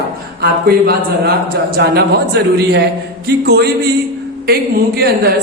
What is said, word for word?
आपको ये बात जरा जा, जानना बहुत जरूरी है कि कोई भी एक मुंह के अंदर